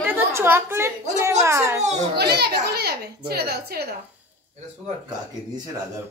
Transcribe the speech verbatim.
এটা তো chocolate flavour. গলে যাবে গলে যাবে, ছেড়ে দাও ছেড়ে দাও। এটা সুগার কাকে দিয়েছে রাজার